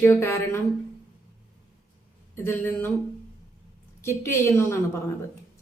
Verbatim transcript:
കാരണം ഇതിൽ നിന്നും കിറ്റ് ചെയ്യുന്നു എന്നാണ് പറഞ്ഞത്.